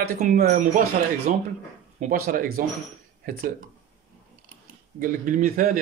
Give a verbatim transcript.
نعطيكم مباشره اكزومبل مباشره اكزومبل حيت قال لك بالمثال